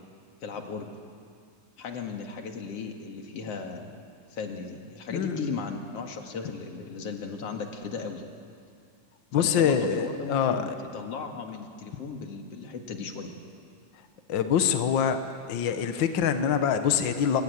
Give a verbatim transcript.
تلعب اورج، حاجه من الحاجات اللي ايه اللي فيها فن دي. الحاجات دي بتيجي مع نوع الشخصيات اللي اللي زي البنوته عندك كده قوي. بص فانت برضه الحوار ده ممكن اه تطلعها من التليفون بال- بالحته دي شويه. بص هو هي الفكره ان انا بقى، بص هي دي اللقطه